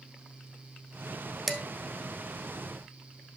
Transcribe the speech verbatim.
(no speech)